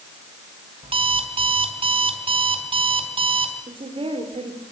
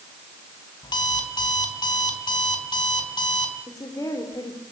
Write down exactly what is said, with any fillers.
It's a very pretty